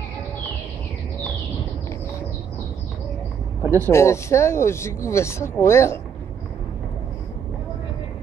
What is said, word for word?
Cadê seu óculos? É sério, eu fico conversando com ela.